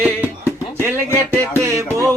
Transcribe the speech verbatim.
jail গেটেতে বউ